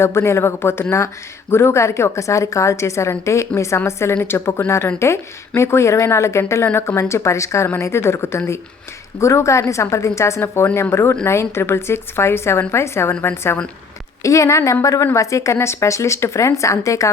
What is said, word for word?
డబ్బు నిలవకపోతున్నా గురువుగారికి ఒక్కసారి కాల్ చేశారంటే, మీ సమస్యలని చెప్పుకున్నారంటే మీకు ఇరవై నాలుగు గంటల్లోనే ఒక మంచి పరిష్కారం అనేది దొరుకుతుంది. గురువుగారిని సంప్రదించాల్సిన phone number nine triple six five seven five seven one seven. ఈయన నెంబర్ వన్ వశీకరణ స్పెషలిస్ట్ ఫ్రెండ్స్. అంతేకాకుండా